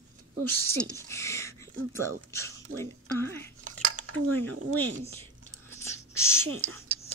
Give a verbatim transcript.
We'll see about when I'm going to win champ.